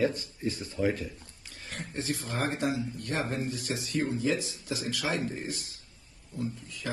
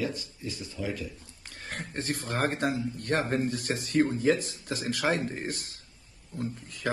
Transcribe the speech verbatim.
Jetzt ist es heute. Ist die Frage dann, ja, wenn das das Hier und Jetzt das Entscheidende ist, und ich habe